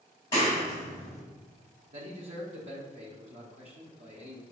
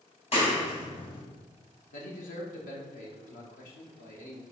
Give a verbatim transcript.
That he deserved a better fate was not questioned by anyone.